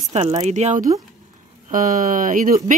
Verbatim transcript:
ಅಲ್ಲ ಇದು ಯಾವುದು ಇದು